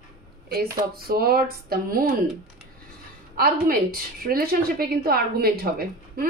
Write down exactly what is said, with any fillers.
Ace of Swords, the Moon. Argument, relationship e kintu argument hobe.